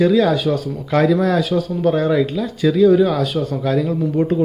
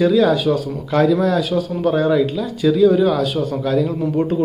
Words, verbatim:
ചെറിയ ആശ്വാസം, കാര്യമായ ആശ്വാസം എന്ന് പറയാറായിട്ടില്ല, ചെറിയ ഒരു ആശ്വാസം, കാര്യങ്ങൾ മുമ്പോട്ട്